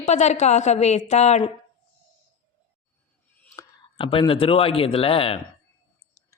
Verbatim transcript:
இருப்பதற்காகவே தான். அப்போ இந்த திருவாக்கியத்தில்